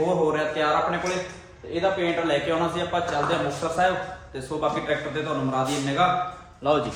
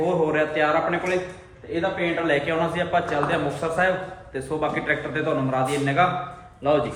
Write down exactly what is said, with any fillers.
ਹੋਰ ਹੋ ਰਿਹਾ ਤਿਆਰ ਆਪਣੇ ਕੋਲੇ ਤੇ ਇਹਦਾ ਪੇਂਟ ਲੈ ਕੇ ਆਉਣਾ ਸੀ ਆਪਾਂ। ਚੱਲਦੇ ਆ ਮੁਕਤਸਰ ਸਾਹਿਬ ਤੇ ਸੋ ਬਾਕੀ ਟਰੈਕਟਰ ਤੇ ਤੁਹਾਨੂੰ ਮਰਾ ਦਈਏ ਨਿਗਾਹ। ਲਓ ਜੀ